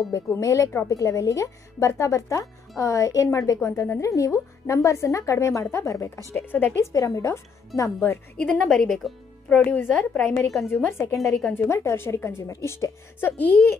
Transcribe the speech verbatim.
ಹೋಗಬೇಕು, ಮೇಲೆ ಟ್ರಾಪಿಕ್ ಲೆವೆಲ್ಗೆ ಬರ್ತಾ ಬರ್ತಾ ಏನು ಮಾಡಬೇಕು ಅಂತಂದರೆ ನೀವು ನಂಬರ್ಸನ್ನು ಕಡಿಮೆ ಮಾಡ್ತಾ ಬರಬೇಕು ಅಷ್ಟೇ. So that is pyramid of number. ಇದನ್ನು ಬರಿಬೇಕು. Producer, primary consumer, secondary consumer, tertiary consumer, ಇಷ್ಟೇ. ಸೊ ಈ